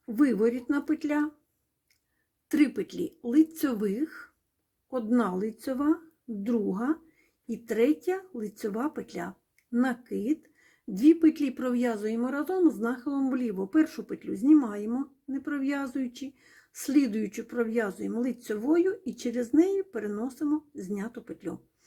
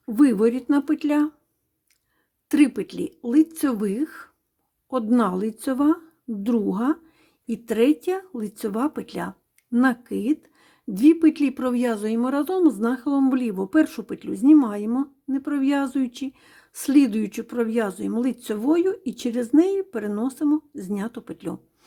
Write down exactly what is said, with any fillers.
виворітна петля, три петлі лицьових, одна лицьова, друга і третя лицьова петля. Накид, дві петлі пров'язуємо разом з нахилом вліво. Першу петлю знімаємо, не пров'язуючи, слідуючу пров'язуємо лицьовою і через неї переносимо зняту петлю.